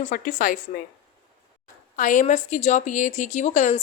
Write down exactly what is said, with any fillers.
Forty five में। IMF की job ये थी कि वो करेंसी